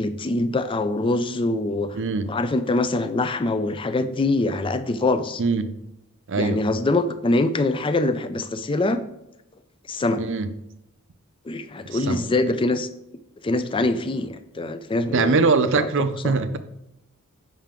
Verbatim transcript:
تقيل بقى ورز و... امم وعارف انت مثلا لحمه والحاجات دي على قدي خالص. امم يعني ايوه. هصدمك، انا يمكن الحاجه اللي بحب استسهلها السمك. امم هتقول لي السمك ازاي؟ ده في ناس في ناس بتعاني فيه، يعني انت- في ناس ب- تعمله ولا تاكله؟